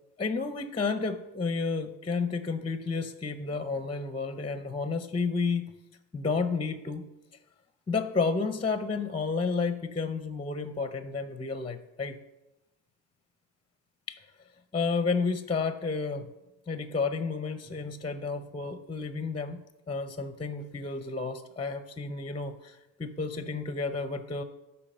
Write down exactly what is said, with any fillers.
I know we can't uh, uh, can't completely escape the online world, and honestly, we don't need to. The problem starts when online life becomes more important than real life, right? Uh, when we start uh, recording moments instead of uh, living them, uh, something feels lost. I have seen, you know, people sitting together, but uh,